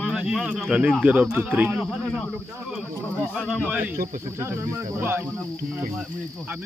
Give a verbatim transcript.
Can it get up to three?